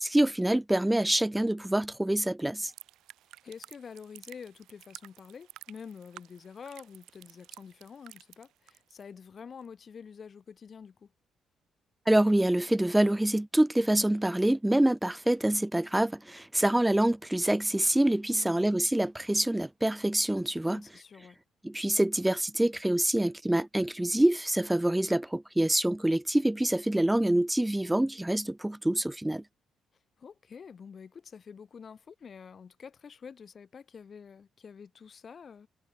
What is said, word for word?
ce qui au final permet à chacun de pouvoir trouver sa place. Et est-ce que valoriser euh, toutes les façons de parler, même euh, avec des erreurs ou peut-être des accents différents, hein, je sais pas, ça aide vraiment à motiver l'usage au quotidien du coup? Alors oui, hein, le fait de valoriser toutes les façons de parler, même imparfaites, hein, c'est pas grave, ça rend la langue plus accessible et puis ça enlève aussi la pression de la perfection, tu vois. C'est sûr, ouais. Et puis cette diversité crée aussi un climat inclusif, ça favorise l'appropriation collective et puis ça fait de la langue un outil vivant qui reste pour tous au final. Ok, bon bah écoute, ça fait beaucoup d'infos, mais euh, en tout cas très chouette, je savais pas qu'il y avait, euh, qu'il y avait tout ça. euh,